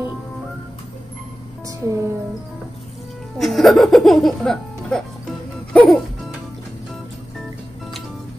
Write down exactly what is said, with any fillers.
two, three.